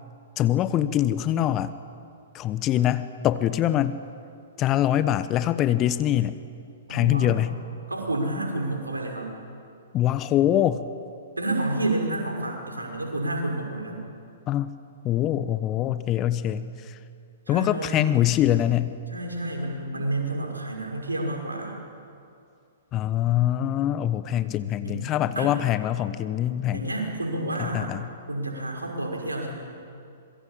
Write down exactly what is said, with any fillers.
สมมุติว่าคุณกินอยู่ข้างนอกอ่ะของจีนนะตกอยู่ที่ประมาณจานละร้อยบาทแล้วเข้าไปในดิสนีย์เนี่ยแพงขึ้นเยอะไหมก็คูณห้าคูณหกไปเลยครับว้าโหแต่ถ้าของที่เนี่ยเป็นระดับสามสาขาก็คูณห้าคูณหกไปเลยอ่าโอ้โอ้โหโอเคโอเคถือว่าก็แพงหูฉี่เลยนะเนี่ยใช่ใช่ใช่มันอันนี้สำหรับขายนักท่องเที่ยวมากกว่าอ๋อโอ้โหแพงจริงแพงจริงค่าบัตรก็ว่าแพงแล้วของกินนี่แพงอย่างเงี้ยคุณบอกว่าอ่าอ่าอ่าคุณจะพาครอบครัวไปเที่ยวอย่างเงี้ย